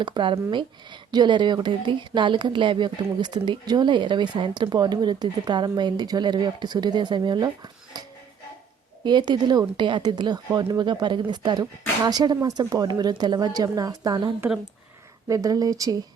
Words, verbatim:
ప్రారంభమై జూలై ఇరవై ఒకటి తేదీ నాలుగు గంటల యాభై ఒకటి ముగుస్తుంది. జూలై ఇరవై సాయంత్రం పౌర్ణమి తిథి ప్రారంభమైంది. జూలై ఇరవై ఒకటి సూర్యోదయ సమయంలో ఏ తిథిలో ఉంటే ఆ తిథిలో పౌర్ణమిగా పరిగణిస్తారు. ఆషాఢ మాసం పౌర్ణమి రోజు తెల్లవారుజామున స్నానాంతరం నిద్రలేచి